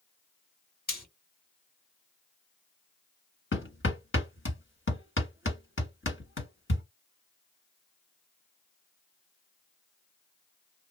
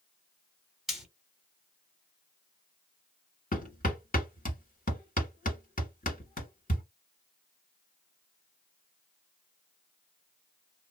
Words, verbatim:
(no speech)